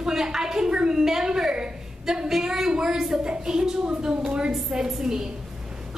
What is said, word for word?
when I can remember the very words that the angel of the Lord said to me.